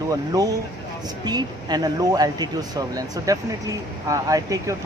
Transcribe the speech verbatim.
to a low speed and a low altitude surveillance. So definitely uh, I take your